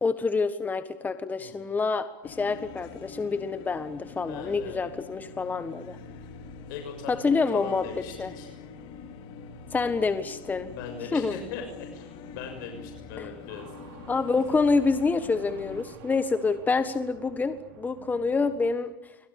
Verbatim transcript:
Oturuyorsun erkek arkadaşınla, işte erkek arkadaşın birini beğendi falan. Ne güzel kızmış falan dedi. Ego Hatırlıyor musun o muhabbeti? Sen demiştin. Ben de. ben demiştim evet biraz. Abi o konuyu biz niye çözemiyoruz? Neyse dur ben şimdi bugün bu konuyu benim